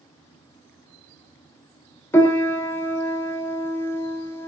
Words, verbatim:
(no speech)